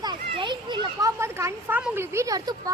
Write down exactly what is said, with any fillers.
ஜெயில போகும்போது கன்ஃபார்ம் உங்களுக்கு வீடியோ எடுத்து